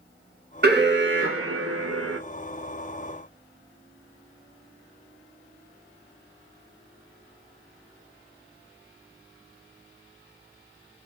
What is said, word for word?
(no speech)